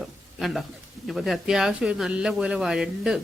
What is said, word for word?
കണ്ടോ. അപ്പോൾ ഇത് അത്യാവശ്യം നല്ലപോലെ വഴണ്ട്